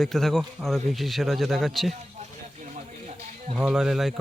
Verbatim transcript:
দেখতে থাকো, আরও কি কি সেটা আছে দেখাচ্ছি। ভালো লাগলে লাইক